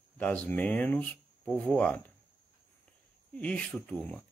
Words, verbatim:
das menos povoadas. Isto, turma,